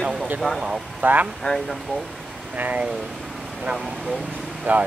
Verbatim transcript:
không chín một tám hai năm bốn hai năm bốn rồi.